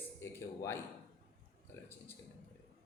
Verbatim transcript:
एक है Y, colour change करना पड़ेगा।